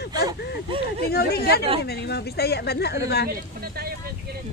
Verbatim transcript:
Lingaw-lingan, may mga Bisaya ba na?